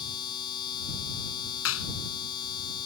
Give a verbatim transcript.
(no speech)